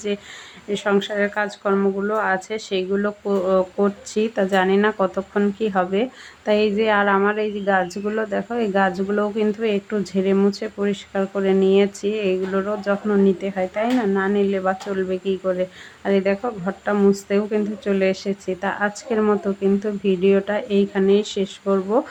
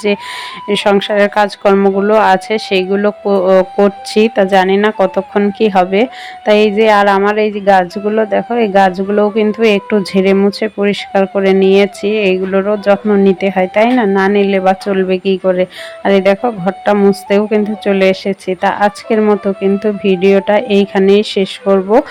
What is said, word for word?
যে সংসারের কাজকর্মগুলো আছে সেইগুলো করছি, তা জানি না কতক্ষণ কি হবে। তাই এই যে আর আমার এই যে গাছগুলো দেখো, এই গাছগুলোও কিন্তু একটু ঝেড়ে মুছে পরিষ্কার করে নিয়েছি। এইগুলোরও যত্ন নিতে হয়, তাই না? না নিলে বা চলবে কি করে। আর এই দেখো ঘরটা মুছতেও কিন্তু চলে এসেছি। তা আজকের মতো কিন্তু ভিডিওটা এইখানেই শেষ করব।